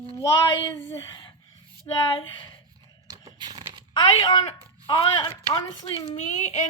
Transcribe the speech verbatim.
why is that? I on, on honestly, me and